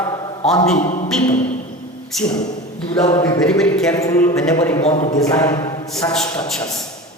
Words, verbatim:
on the people. See, you will have to be very very careful whenever you want to design such structures.